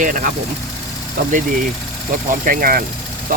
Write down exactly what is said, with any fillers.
นะครับผมซ่อมได้ดีรถพร้อมใช้งานซ่